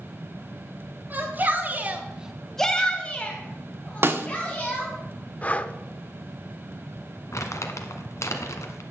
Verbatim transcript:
I'll kill you! Get out here! I'll kill you!